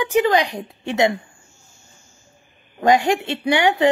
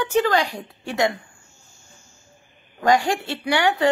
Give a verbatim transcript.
واحد. إذا واحد اثنان